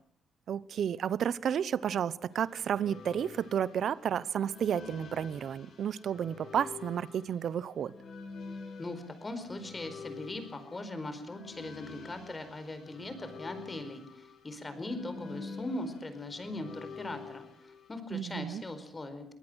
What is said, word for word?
Окей. А вот расскажи еще, пожалуйста, как сравнить тарифы туроператора с самостоятельным бронированием, ну, чтобы не попасться на маркетинговый ход. Ну, в таком случае собери похожий маршрут через агрегаторы авиабилетов и отелей и сравни итоговую сумму с предложением туроператора, ну, включая Мгм. все условия.